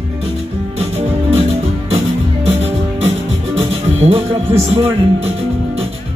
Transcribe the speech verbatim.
I woke up this morning